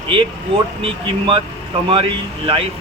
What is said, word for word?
એક વોટની કિંમત તમારી લાઈફ